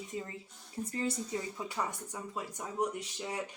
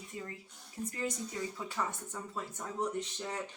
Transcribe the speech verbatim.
theory, conspiracy theory podcast at some point. So I bought this shirt